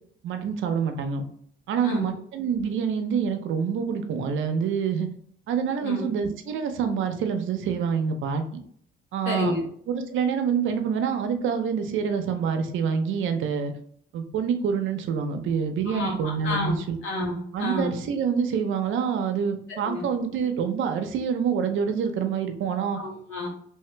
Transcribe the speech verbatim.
Mutton சாப்பிட மாட்டாங்க. ஆனா அந்த ஆ. மட்டன் பிரியாணி வந்து எனக்கு ரொம்ப பிடிக்கும். அதில வந்து அதனால வந்து ஆ. இந்த சீரக சம்பா அரிசியில வந்து செய்வாங்க எங்க பாட்டி. ஆ சரிங்க. ஒரு சில நேரம் வந்து இப்ப என்ன பண்ணுவேன்னா, அதுக்காகவே இந்த சீரக சம்பா அரிசி வாங்கி அந்த பொன்னி குருணைன்னு சொல்லுவாங்க. பி பிரியாணி ஆமா. குருணை ஆ, அப்படின்னு சொல்லி. ஆ, ஆ. அந்த அரிசியில வந்து செய்வாங்களா, அது சரிங்க. பார்க்க வந்துட்டு ரொம்ப அரிசியும் என்னமோ உடைஞ்சு உடைஞ்சு இருக்கிற மாரி இருக்கும். ஆனா ஆமா.